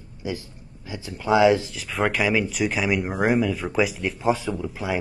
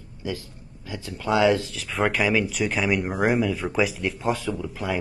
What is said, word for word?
There's had some players just before I came in, two came into my room and have requested if possible to play